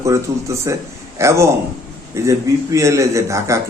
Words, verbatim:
করে তুলতেছে এবং এই যে বিপিএল এ যে ঢাকা